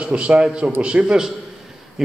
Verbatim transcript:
στο site όπως είπες.